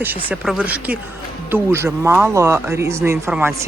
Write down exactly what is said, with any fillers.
Щось я про вершки дуже мало різної інформації.